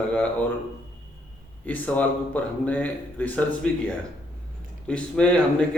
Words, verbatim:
लगा और इस सवाल के ऊपर हमने रिसर्च भी किया है। तो इसमें हमने